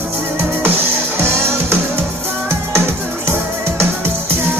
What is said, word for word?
(no speech)